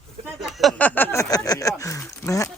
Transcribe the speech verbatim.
นะฮะ